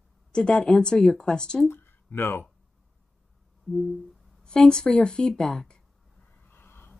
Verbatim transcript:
Did that answer your question? No. Thanks for your feedback.